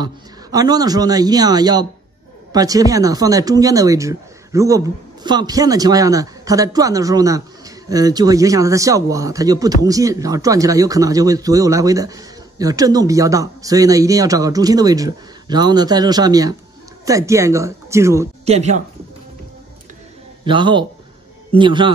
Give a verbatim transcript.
安装的时候呢，一定要要把切割片呢放在中间的位置。如果不放偏的情况下呢，它在转的时候呢，呃，就会影响它的效果啊，它就不同心，然后转起来有可能就会左右来回的，呃，震动比较大。所以呢，一定要找个中心的位置，然后呢，在这上面再垫一个金属垫片，然后拧上。